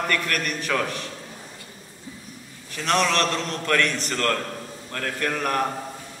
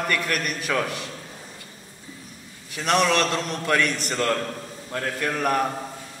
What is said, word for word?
credincioși și n-au luat drumul părinților, mă refer la